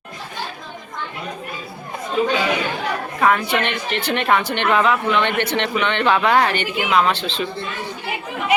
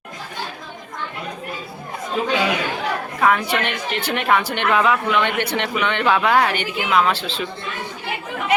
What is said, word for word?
কাঞ্চনের পেছনে কাঞ্চনের বাবা, পুনমের পেছনে পুনমের বাবা, আর এদিকে মামা শ্বশুর।